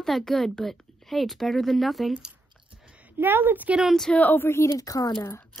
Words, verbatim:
Not that good, but hey, it's better than nothing. Now let's get on to overheated Kana.